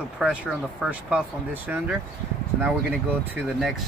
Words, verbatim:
Pressure on the first puff on this cylinder. So now we're going to go to the next